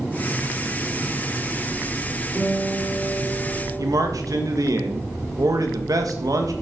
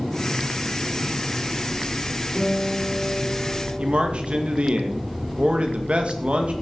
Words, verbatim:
He marched into the inn, ordered the best lunch